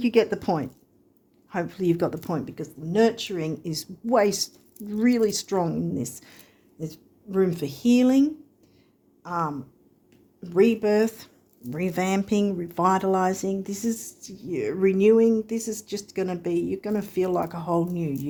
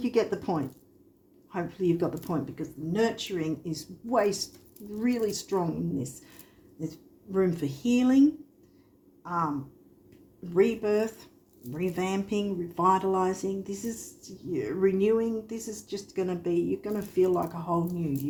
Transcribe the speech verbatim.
you get the point. Hopefully you've got the point, because the nurturing is way really strong in this. There's room for healing, um, rebirth, revamping, revitalizing. This is renewing. This is just going to be, you're going to feel like a whole new you.